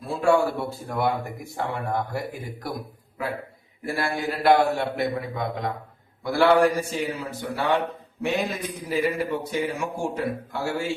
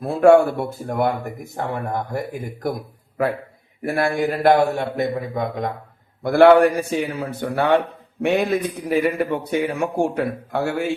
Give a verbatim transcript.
மூன்றாவது பாக்ஸில் வாரத்துக்கு சமனாக இருக்கும். ரைட், இதை நாங்கள் இரண்டாவதுல அப்ளை பண்ணி பார்க்கலாம். முதலாவது என்ன செய்யணும்னு சொன்னால் மேல் இருக்கின்ற இரண்டு பாக்ஸையும் நம்ம கூட்டணும். ஆகவே